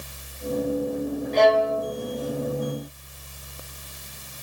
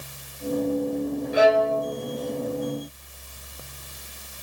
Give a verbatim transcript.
(no speech)